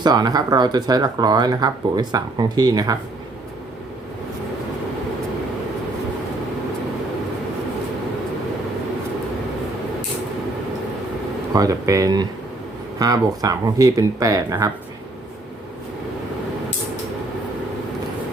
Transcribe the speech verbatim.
สองนะครับเราจะใช้หลักร้อยนะครับบวกด้วยสามคงที่นะครับก็จะเป็นห้าบวกสามคงที่เป็นแปดนะครับ